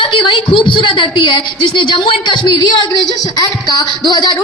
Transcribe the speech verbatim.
कि वही खूबसूरत धरती है जिसने Jammu and Kashmir reorganisation act का दो हज़ार